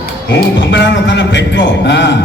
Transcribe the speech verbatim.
હું ભમરાનો તને ભેટકો હા